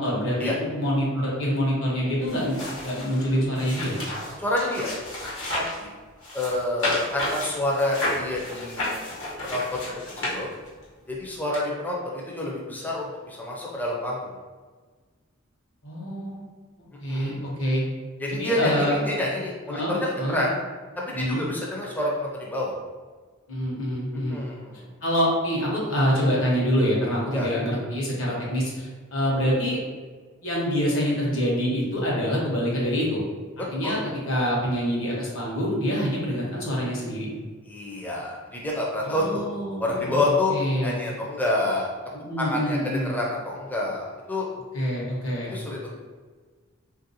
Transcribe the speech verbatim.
Oh, berarti Iya. monitor in-monitor-nya dia tuh nggak nggak munculin suaranya dia? Suaranya dia. Eee, karena suara dia di knalpot itu kecil, jadi suara di knalpot itu jauh lebih besar untuk bisa masuk ke dalam panggung. Oh, oke Mhm. oke. Jadi Jadi, dia nyanyi eee dia nyanyi nih, heeh monitornya heeh. kedengeran, tapi dia juga Mhm. bisa denger suara penonton di bawah. Mmm, mhm mhm. Mhm. Kalau nih aku, eee, coba tanya dulu ya karena aku Ya. tidak ngerti secara teknis, eee, berarti yang biasanya terjadi itu adalah kebalikan dari itu? Artinya Betul. ketika penyanyi di atas panggung, dia hanya mendengarkan suaranya sendiri? Iya, jadi dia nggak pernah tahu tuh, Oh, orang di bawah tuh oke. nyanyi atau enggak, tepuk Mhm tangannya mhm mhm. kedengeran atau enggak, itu Oke itu oke. sulit tuh.